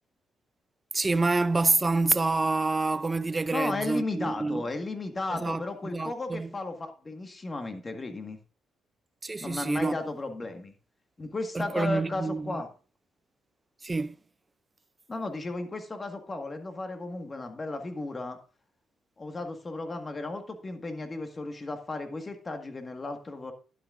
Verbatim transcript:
Sì, ma è abbastanza, come dire, No, no, è grezzo. limitato, è limitato, però Esatto, quel poco che esatto. fa lo fa benissimamente, credimi. Sì, Non sì, mi ha sì, mai no. dato problemi. In Per questo quello non ca- caso è... qua, Sì, no, no, dicevo in questo caso qua, volendo fare comunque una bella figura, ho usato questo programma che era molto più impegnativo e sono riuscito a fare quei settaggi che nell'altro